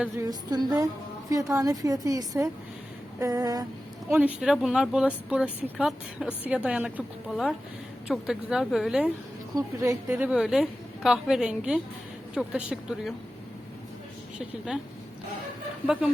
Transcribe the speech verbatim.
Yazıyor üstünde. Fiyathane fiyatı ise e, on üç lira. Bunlar borosilikat ısıya dayanıklı kupalar. Çok da güzel böyle. Kulp renkleri böyle kahverengi. Çok da şık duruyor. Bu şekilde. Bakın